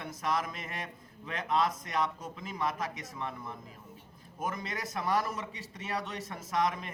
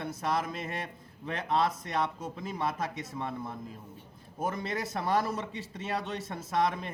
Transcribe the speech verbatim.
संसार में है वह आज से आपको अपनी माता के समान माननी होंगी। और मेरे समान उम्र की स्त्रियां जो इस संसार में